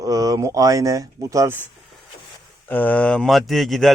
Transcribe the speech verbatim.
e, muayene, bu tarz e, maddi gider